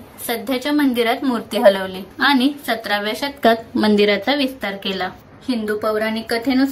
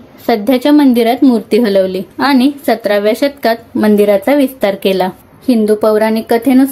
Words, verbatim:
सध्याच्या मंदिरात मूर्ती हलवली आणि सतराव्या शतकात मंदिराचा विस्तार केला. हिंदू पौराणिक कथेनुसार